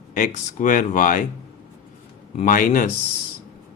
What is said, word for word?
x square y minus